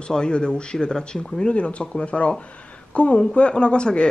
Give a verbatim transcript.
so, io devo uscire tra cinque minuti, non so come farò. Comunque una cosa che